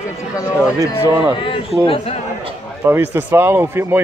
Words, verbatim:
V I P zona, klub. Pa vi ste stvarno u mojim